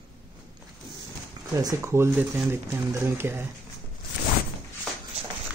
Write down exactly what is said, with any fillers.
तो ऐसे खोल देते हैं, देखते हैं अंदर में क्या है।